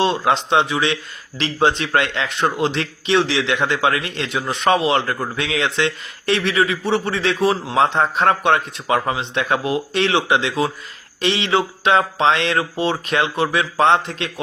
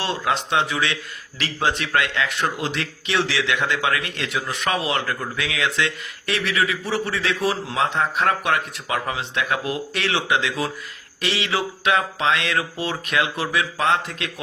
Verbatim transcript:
রাস্তা জুড়ে ডিগবাজি প্রায় একশোর অধিক কেউ দিয়ে দেখাতে পারেনি, এজন্য সব ওয়ার্ল্ড রেকর্ড ভেঙে গেছে। এই ভিডিওটি পুরোপুরি দেখুন, মাথা খারাপ করা কিছু পারফরমেন্স দেখাবো। এই লোকটা দেখুন, এই লোকটা পায়ের উপর খেয়াল করবেন, পা থেকে